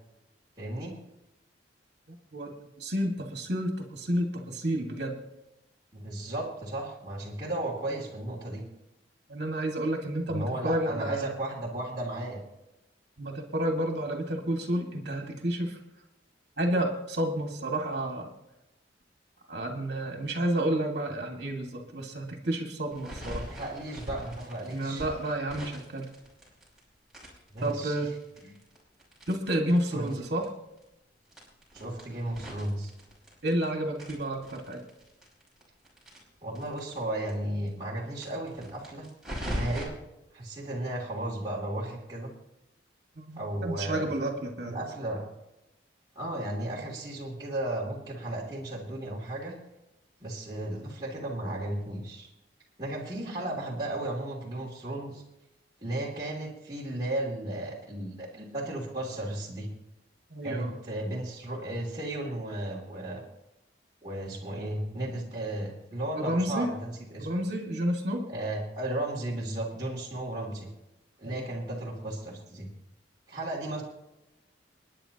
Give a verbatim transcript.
فاهمني؟ هو تفاصيل تفاصيل تفاصيل التفاصيل بجد. بالظبط صح، ما عشان كده هو كويس في النقطة دي. ان انا عايز اقول لك ان انت ان لما هو تتفرج لا، انا على عايزك واحدة بواحدة معايا. لما تتفرج برضو على بيتر كول سول، انت هتكتشف حاجه صدمه الصراحه. عن مش عايز اقول لك بقى عن ايه بالظبط، بس هتكتشف صدمه ما الصراحه. تحرقليش بقى، ما يعني تحرقليش. لا لا يا عم، مش هتكلم. طب ماشي. شفت جيم اوف قول ثرونز لي. صح؟ شفت جيم اوف ثرونز. ايه اللي عجبك فيه بقى اكتر حاجه؟ والله بص، هو يعني ما عجبنيش قوي في القفلة النهاية. حسيت ان هي خلاص بقى بواخد كده. او محدش عجبه آه، القفله فعلا. القفلة. اه يعني اخر سيزون كده ممكن حلقتين شدوني او حاجة. بس آه، القفلة كده ما عجبتنيش. انا كان في حلقة بحبها قوي عموما في جيم اوف ثرونز، اللي هي كانت في اللي هي الباتل اوف باسترز دي. ايوه. كانت آه، بين ثرو- آه، ثيون و... و... واسمه ايه نيد، آه، اللي هو الابو رمزي. شعر ده، نسيت اسمه. رمزي جون سنو. آه رمزي بالظبط، جون سنو ورمزي. اللي هي كانت باتل اوف باسترز دي. الحلقة دي مثلا